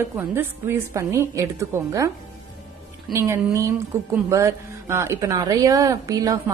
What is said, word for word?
வந்து ஸ்குவீஸ் பண்ணி எடுத்துக்கோங்க. நீங்க நீம், குக்கும்பர், இப்ப நிறைய பீல் ஆஃப்